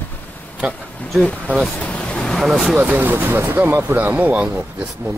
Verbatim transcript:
あ、話、話は前後しますが、マフラーもワンオフです。もう